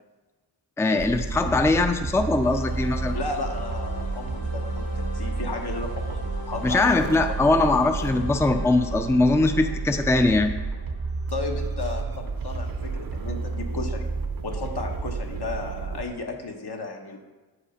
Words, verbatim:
آه اللي بتتحط عليه يعني صوصات ولا قصدك ايه مثلا؟ لا لا انا في في حاجه غير الحمص بتتحط؟ مش عارف، لا هو انا ما اعرفش غير البصل والحمص، اظن ما اظنش في افتكاسه تاني يعني. طيب انت انت مقتنع بفكره ان انت تجيب كشري وتحط على الكشري ده اي اكل زياده يعني